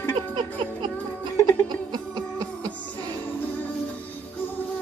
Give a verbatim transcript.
(no speech)